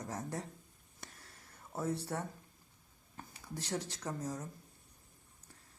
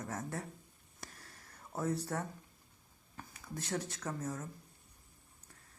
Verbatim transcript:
bende. O yüzden dışarı çıkamıyorum.